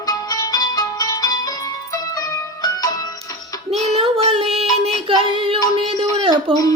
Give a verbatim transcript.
నిలువలేని కళ్ళు నిదుర పొమ్మ